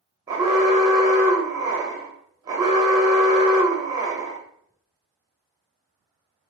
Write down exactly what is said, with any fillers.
(no speech)